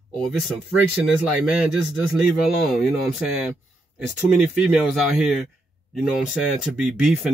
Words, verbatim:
or if it's some friction, it's like, man, just, just leave her alone. You know what I'm saying? There's too many females out here, you know what I'm saying, to be beefing